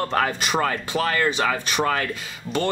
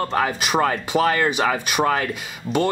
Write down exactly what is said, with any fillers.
I've tried pliers, I've tried boy